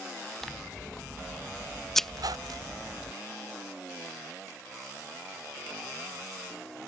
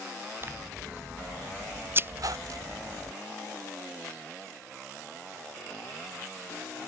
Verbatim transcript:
(no speech)